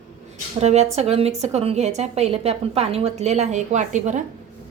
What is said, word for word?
रव्यात सगळं मिक्स करून घ्यायचं आहे. पहिलं पे आपण पाणी ओतलेलं आहे एक वाटीभर.